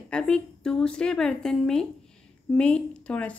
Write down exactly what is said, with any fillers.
अब एक दूसरे बर्तन में मैं थोड़ा सा